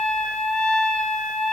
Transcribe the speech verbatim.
(no speech)